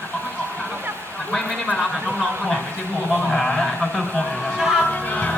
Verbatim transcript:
ไม่ไม่ได้มารับน้องๆคนไหนไม่ใช่ผู้ปกครองหาเคาน์เตอร์โฟม